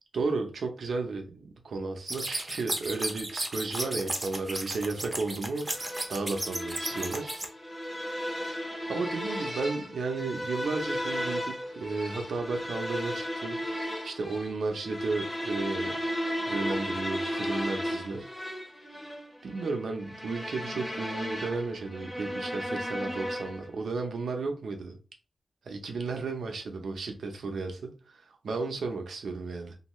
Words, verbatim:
Doğru, çok güzel bir konu aslında çünkü öyle bir psikoloji var ya insanlarda, bir şey yasak oldu mu daha da fazla istiyorlar. Ama dediğim gibi ben, yani, yıllarca bunu duyduk, eee, hatta haber kanallarına çıktı. İşte, oyunlar şiddete, eee, yönlendiriyor, filmler, diziler. Bilmiyorum, ben bu ülkede çok uzun bir dönem yaşadım. yetmişler, seksenler, doksanlar. O dönem bunlar yok muydu? Ha, iki binlerde mi başladı bu şiddet furyası? Ben onu sormak istiyordum yani.